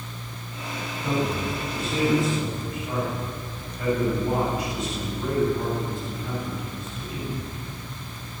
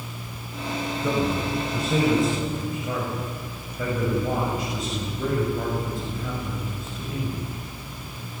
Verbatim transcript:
The scenes had been launched to some great apartments and houses to eat.